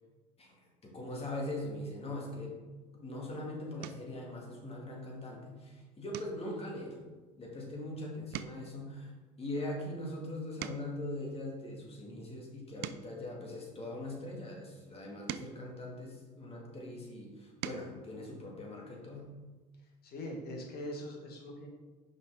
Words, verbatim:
¿Cómo sabes eso? Y me dice, no, es que no solamente por la serie, además es una gran cantante. Y yo pues nunca le, le presté mucha atención a eso. Y de aquí nosotros dos hablando de ella, de sus inicios, y que ahorita ya pues es toda una estrella, es, además de ser cantante es una actriz y bueno, tiene su propia marca y todo. Sí, es que eso es, eso es lo que